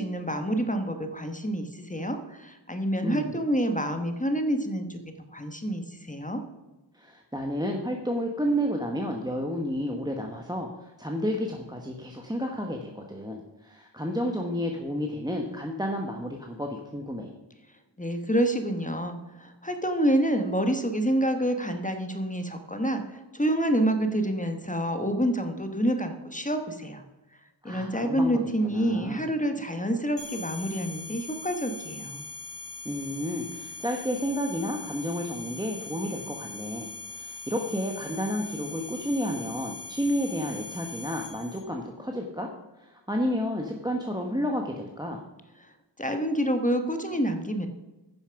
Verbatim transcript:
있는 마무리 방법에 관심이 있으세요? 아니면 음. 활동 후에 마음이 편안해지는 쪽에 더 관심이 있으세요? 나는 활동을 끝내고 나면 여운이 오래 남아서 잠들기 전까지 계속 생각하게 되거든. 감정 정리에 도움이 되는 간단한 마무리 방법이 궁금해. 네, 그러시군요. 활동 후에는 머릿속의 생각을 간단히 종이에 적거나 조용한 음악을 들으면서 오 분 정도 눈을 감고 쉬어보세요. 이런 아, 그런 짧은 방법이 루틴이 있구나. 하루를 자연스럽게 마무리하는 데 효과적이에요. 음, 짧게 생각이나 감정을 적는 게 도움이 될 것 같네. 이렇게 간단한 기록을 꾸준히 하면 취미에 대한 애착이나 만족감도 커질까? 아니면 습관처럼 흘러가게 될까? 짧은 기록을 꾸준히 남기면